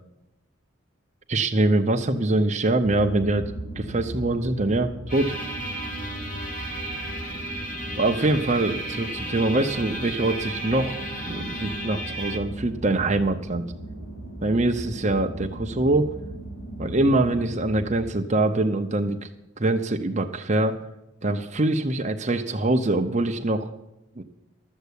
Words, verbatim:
Fisch leben im Wasser, wie sollen die sterben? Ja, wenn die halt gefressen worden sind, dann ja, tot. Aber auf jeden Fall, zurück zum Thema, weißt du, welcher Ort sich noch wie nach zu Hause anfühlt? Dein Heimatland. Bei mir ist es ja der Kosovo, weil immer, wenn ich an der Grenze da bin und dann die Grenze überquer, dann fühle ich mich, als wäre ich zu Hause, obwohl ich noch